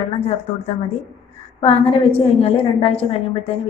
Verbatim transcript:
വെള്ളം ചേർത്ത് കൊടുത്താൽ മതി. അപ്പോൾ അങ്ങനെ വെച്ച് കഴിഞ്ഞാൽ രണ്ടാഴ്ച കഴിയുമ്പോഴത്തേന്